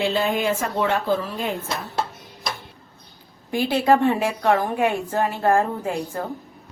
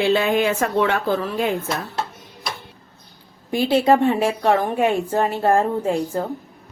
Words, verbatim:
हे असा गोळा करून घ्यायचा. पीठ एका भांड्यात काढून घ्यायचं आणि गार होऊ द्यायचं.